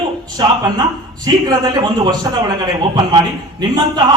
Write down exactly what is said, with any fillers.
shop ಅನ್ನ ಶೀಘ್ರದಲ್ಲೇ ಒಂದು ವರ್ಷದ ಒಳಗಡೆ ಓಪನ್ ಮಾಡಿ ನಿಮ್ಮಂತಹ